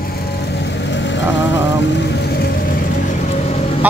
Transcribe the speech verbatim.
Um,